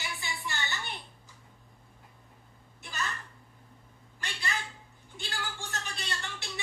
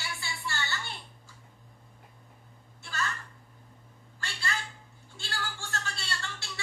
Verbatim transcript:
ten cents nga lang eh. Diba? My God, hindi naman po sa pagyayabang tingnan